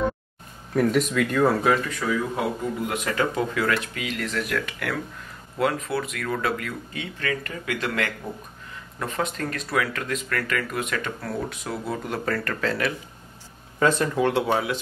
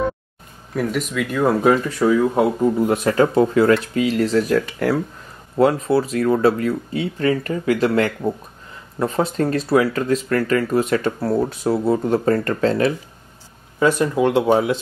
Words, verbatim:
In this video I'm going to show you how to do the setup of your H P LaserJet M one forty W E printer with the MacBook. Now first thing is to enter this printer into a setup mode. So go to the printer panel, press and hold the wireless